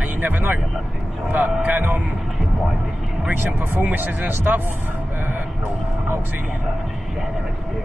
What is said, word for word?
You never know, but going on recent performances and stuff, uh, obviously